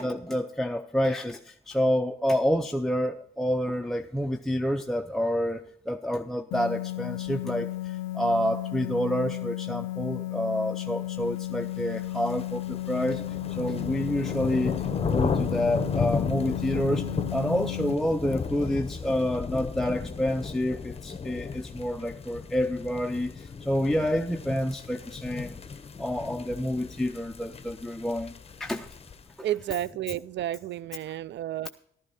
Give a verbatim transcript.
that, that kind of prices. So uh, also there are other like movie theaters that are that are not that expensive, like uh, three dollars for example. Uh, so so it's like the half of the price. So we usually go to that uh, movie theaters, and also all the food is uh, not that expensive. It's it's more like for everybody. So yeah, it depends, like the same on, on the movie theater that, that you're going. Exactly, exactly, man. Uh,